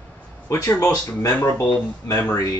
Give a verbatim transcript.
What's your most memorable memory